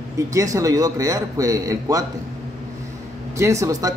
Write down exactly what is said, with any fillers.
¿Y quién se lo ayudó a crear? Fue el cuate. ¿Quién se lo está